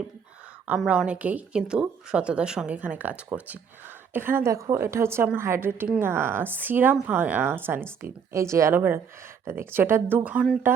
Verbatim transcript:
আমরা অনেকেই কিন্তু সততার সঙ্গে এখানে কাজ করছি। এখানে দেখো এটা হচ্ছে আমার হাইড্রেটিং সিরাম সানস্ক্রিন, এই যে অ্যালোভেরাটা দেখছো, এটা দু ঘন্টা